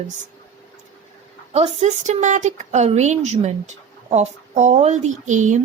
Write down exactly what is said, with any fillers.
A systematic arrangement of all the aims